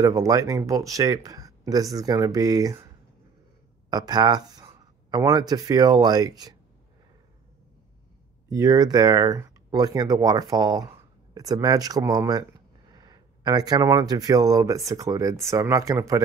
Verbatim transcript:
bit of a lightning bolt shape. This is going to be a path. I want it to feel like you're there looking at the waterfall. It's a magical moment, and I kind of want it to feel a little bit secluded, so I'm not going to put